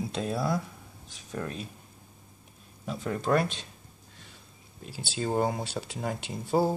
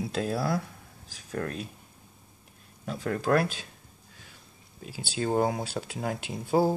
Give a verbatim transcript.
they are. It's very not very bright, but you can see we're almost up to nineteen volts.